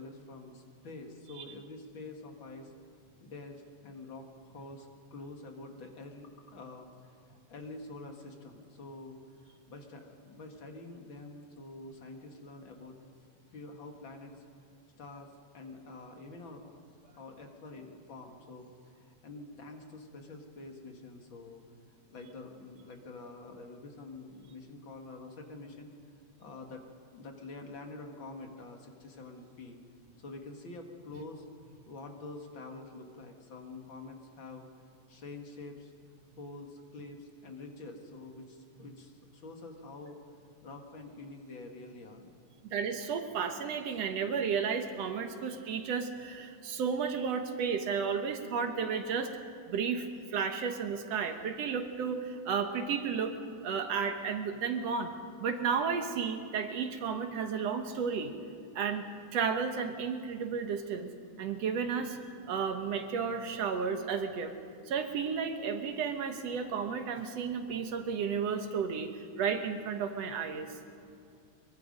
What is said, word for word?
from space. So every space of ice, dust, and rock holds clues about the early, uh, early solar system. So by, stu by studying them, so scientists learn about few, how planets, stars, and uh, even our, our Earth were formed. So and thanks to special space missions, so like the like the uh, there will be some mission called the Rosetta mission uh, that that landed on comet uh, sixty-seven P. So we can see up close what those travelers look like. Some comets have strange shapes, holes, cliffs, and ridges. So which which shows us how rough and unique they really are. That is so fascinating. I never realized comets could teach us so much about space. I always thought they were just brief flashes in the sky, pretty look to uh, pretty to look uh, at, and then gone. But now I see that each comet has a long story and travels an incredible distance and given us uh, meteor showers as a gift. So I feel like every time I see a comet, I'm seeing a piece of the universe story right in front of my eyes.